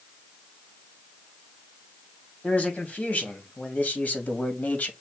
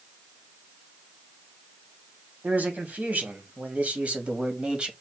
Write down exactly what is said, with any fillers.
There is a confusion when this use of the word nature